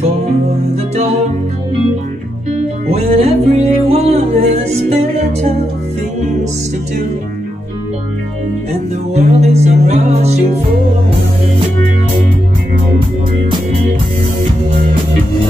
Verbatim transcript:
For the dark, when everyone has better things to do, and the world is rushing forward.